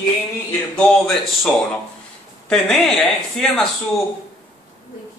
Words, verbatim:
tieni e dove sono. Tenere firma su